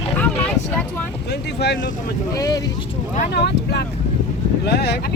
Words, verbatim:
How much that one? twenty-five, not how much. Eh, it's true. I want black. Black?